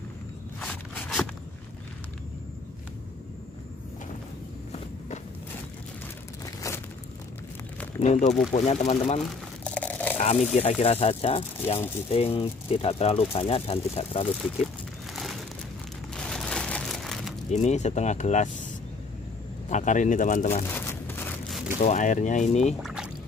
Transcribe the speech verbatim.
Ini untuk pupuknya teman-teman, kami kira-kira saja, yang penting tidak terlalu banyak dan tidak terlalu sedikit. Ini setengah gelas takar ini teman-teman. Untuk airnya ini